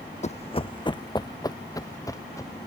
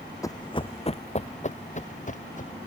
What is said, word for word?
(no speech)